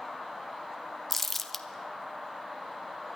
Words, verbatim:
(no speech)